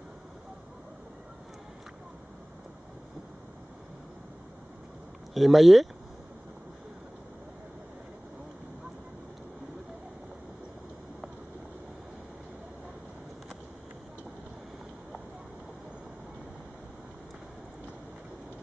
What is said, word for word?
Elle est maillée?